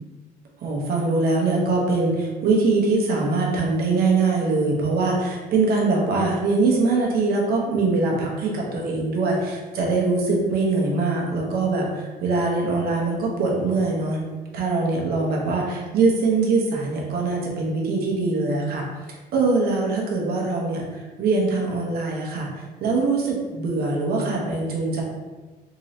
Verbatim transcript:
โอ้ฟังดูแล้วเนี่ยก็เป็นวิธีที่สามารถทำได้ง่ายๆเลยเพราะว่าเป็นการแบบว่าเรียนยี่สิบห้านาทีแล้วก็มีเวลาพักให้กับตัวเองด้วยจะได้รู้สึกไม่เหนื่อยมากแล้วก็แบบเวลาเรียนออนไลน์มันก็ปวดเมื่อยเนาะถ้าเราเนี่ยลองแบบว่ายืดเส้นยืดสายเนี่ยก็น่าจะเป็นวิธีที่ดีเลยอะค่ะเออแล้วถ้าเกิดว่าเราเนี่ยเรียนทางออนไลน์อะค่ะแล้วรู้สึกเบื่อหรือว่าขาดแรงจูงใจ